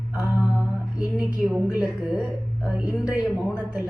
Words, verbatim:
இன்னைக்கு உங்களுக்கு இன்றைய மௌனத்தில்